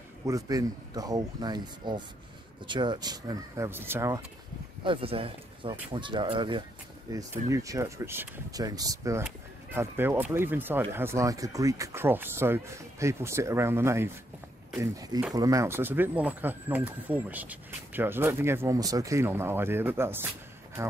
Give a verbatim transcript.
would have been the whole nave of the church. Then there was the tower. Over there, as I pointed out earlier, is the new church which James Spiller had built. I believe inside it has like a Greek cross, so people sit around the nave in equal amounts. So it's a bit more like a non-conformist church. I don't think everyone was so keen on that idea, but that's how